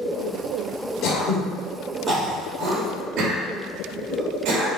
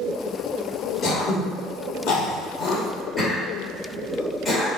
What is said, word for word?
(no speech)